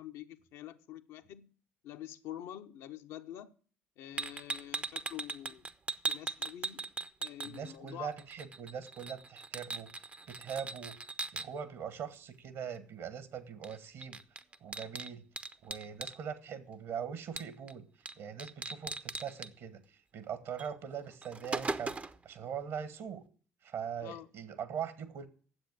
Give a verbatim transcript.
بيجي في خيالك صورة واحد لابس فورمال، لابس بدلة، آه شكله ناس قوي، آه الناس كلها بتحبه، الناس كلها بتحترمه بتهابه. هو بيبقى شخص كده، بيبقى لازم بيبقى وسيم وجميل والناس كلها بتحبه، بيبقى وشه فيه قبول، يعني الناس بتشوفه بتبتسم كده، بيبقى الطيارة كلها مستنياه يركب عشان هو اللي هيسوق. فالأرواح دي كلها